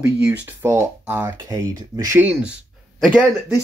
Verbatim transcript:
be used for arcade machines. Again, this